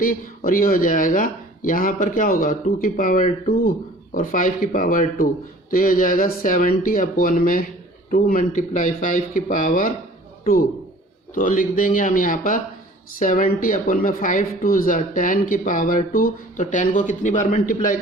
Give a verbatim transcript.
और ये हो जाएगा यहाँ पर क्या होगा टू की पावर टू और फाइव की पावर टू, तो ये हो जाएगा सेवेंटी अपॉन में टू मल्टीप्लाई फाइव की पावर टू। तो लिख देंगे हम यहाँ पर सेवेंटी अपॉन में फाइव टू ज़ा टेन की पावर टू, तो टेन को कितनी बार मल्टीप्लाई